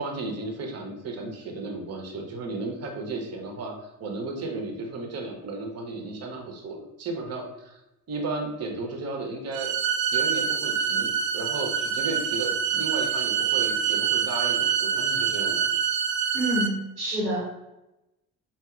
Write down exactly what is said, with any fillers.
关系已经非常非常铁的那种关系了。就是你能开口借钱的话，我能够借给你，就说明这两个人的关系已经相当不错了。基本上一般点头之交的应该别人也不会提，然后即即便提了，另外一方也不会也不会答应，我我相信是这样子。嗯，是的。